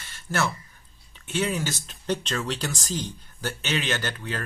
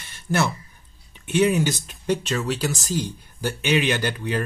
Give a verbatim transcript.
Now here in this picture we can see the area that we are